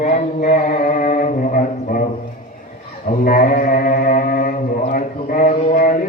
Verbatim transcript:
الله أكبر الله أكبر.